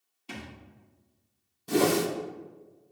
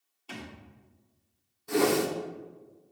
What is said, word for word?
(no speech)